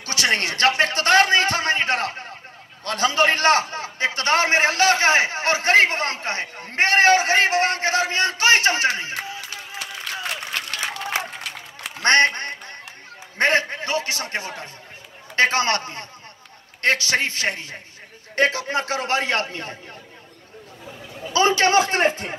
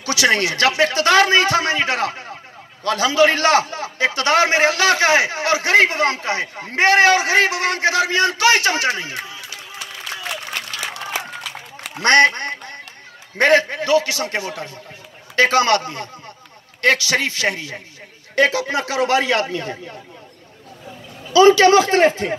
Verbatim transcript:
कुछ नहीं है। जब इख्तिदार नहीं था मैं नहीं डरा, तो अल्हम्दुलिल्लाह इख्तिदार मेरे अल्लाह का है और गरीब अवाम का है। मेरे और गरीब अवाम के दरमियान कोई चमचा नहीं है। मैं मेरे दो किस्म के वोटर हैं, एक आम आदमी है, एक शरीफ शहरी है, एक अपना कारोबारी आदमी है। उनके मुख्तलिफ थे।